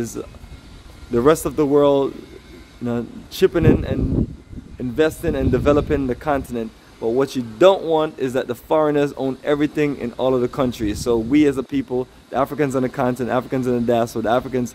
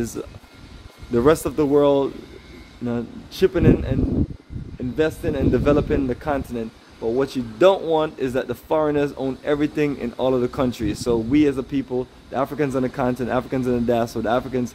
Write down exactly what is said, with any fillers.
The rest of the world, you know, chipping in and investing and developing the continent. But what you don't want is that the foreigners own everything in all of the countries. So we as a people, the Africans on the continent, Africans in the diaspora, the Africans